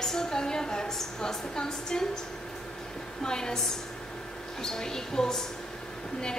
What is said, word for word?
So value of x plus the constant minus, I'm sorry, equals negative